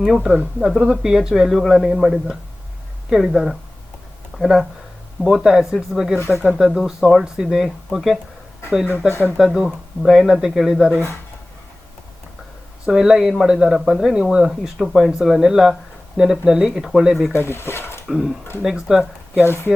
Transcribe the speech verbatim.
neutral ಅದರದ್ದು P H ವ್ಯಾಲ್ಯೂಗಳನ್ನು ಏನು ಮಾಡಿದ್ದಾರೆ ಕೇಳಿದ್ದಾರೆ ಏನ ಬೋತ್ ಆ್ಯಸಿಡ್ಸ್ ಬಗ್ಗೆ ಇರತಕ್ಕಂಥದ್ದು ಸಾಲ್ಟ್ಸ್ ಇದೆ ಓಕೆ ಸೊ ಇಲ್ಲಿರ್ತಕ್ಕಂಥದ್ದು ಬ್ರೈನ್ ಅಂತ ಕೇಳಿದ್ದಾರೆ ಸೊ ಎಲ್ಲ ಏನು ಮಾಡಿದ್ದಾರಪ್ಪ ಅಂದರೆ ನೀವು ಇಷ್ಟು ಪಾಯಿಂಟ್ಸ್ಗಳನ್ನೆಲ್ಲ ನೆನಪಿನಲ್ಲಿ ಇಟ್ಕೊಳ್ಳೇಬೇಕಾಗಿತ್ತು ನೆಕ್ಸ್ಟ್ ಕ್ಯಾಲ್ಸಿಯಂ